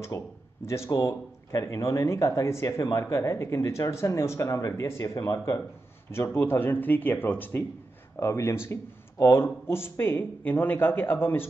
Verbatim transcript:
को, जिसको खैर इन्होंने नहीं कहा था कि सी एफ ए मार्कर है, लेकिन रिचर्डसन ने उसका नाम रख दिया सी एफ ए मार्कर, जो दो हज़ार तीन की अप्रोच थी विलियम्स की। और उस पे इन्होंने कहा कि अब हम इसको